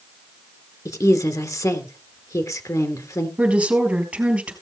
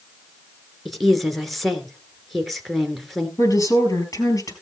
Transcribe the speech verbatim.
"It is as I said," he exclaimed, flinging her disorder turned to